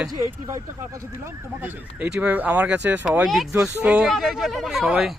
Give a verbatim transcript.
আশি টা কার কাছে দিলাম? তোমার কাছে। আশি আমার কাছে। সবাই বিধ্বস্ত, সবাই